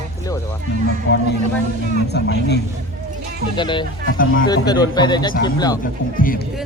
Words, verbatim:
เร็วจังวะละครนี่สมัยนี้จะเลยคืนกระโดดไปเดี๋ยวจะคลิปแล้ว